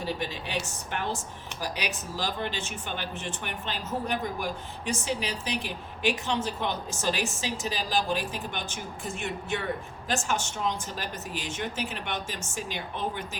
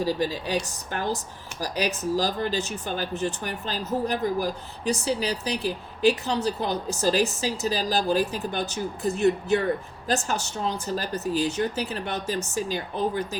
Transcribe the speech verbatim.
Could have been an ex-spouse, an ex-lover that you felt like was your twin flame, whoever it was. You're sitting there thinking, it comes across, so they sink to that level. They think about you because you're, you're, that's how strong telepathy is. You're thinking about them sitting there overthinking.